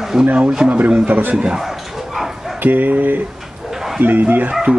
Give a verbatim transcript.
Una última pregunta, Rosita. ¿Qué le dirías tú